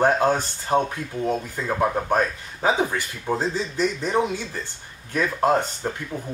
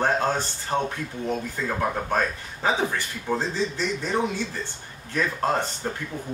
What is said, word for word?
Let us tell people what we think about the bike. Not the rich people. They, they, they, they don't need this. Give us, the people who